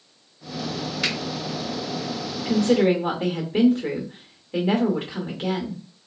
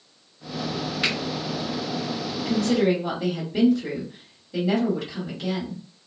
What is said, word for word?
Considering what they had been through, they never would come again.